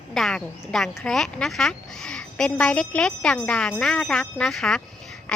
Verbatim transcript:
ด่างด่างแคระนะคะเป็นใบเล็กๆด่างๆน่ารักนะคะ